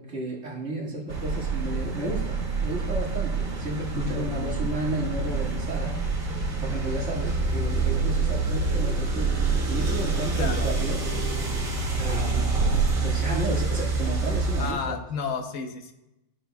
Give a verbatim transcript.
Que a mí en ciertas cosas me, me gusta, me gusta bastante. Siempre escuchar una voz humana y no robotizada. Por ejemplo, ya sabes, yo usar mucho los recursos y eso es bastante rápido. Pues ya no, como tal es una. Ah, no, sí, sí, sí.